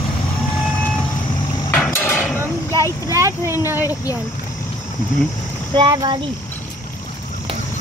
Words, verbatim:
Jij krijgt weer een keer. Klaar, Marie.